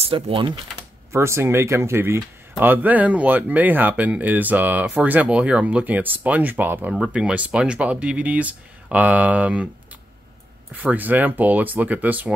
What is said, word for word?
step one. First thing, make M K V. Uh, then what may happen is, uh, for example, here I'm looking at SpongeBob. I'm ripping my SpongeBob D V Ds. Um, for example, let's look at this one.